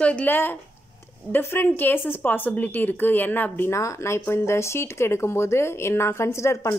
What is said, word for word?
So இதில் different cases possibility இருக்குது. என்ன அப்படின்னா, நான் இப்போ இந்த ஷீட்டுக்கு எடுக்கும்போது நான் கன்சிடர் பண்ணுற